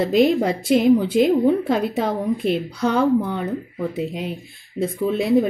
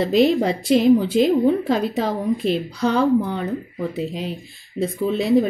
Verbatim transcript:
वे बच्चे मुझे उन कविताओं के भाव मालूम होते हैं. இந்த ஸ்கூல்ல இருந்து